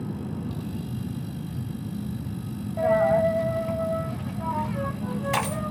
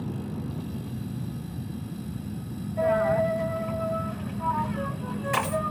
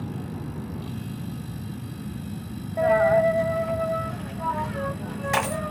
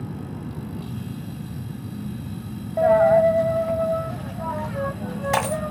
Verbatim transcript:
(no speech)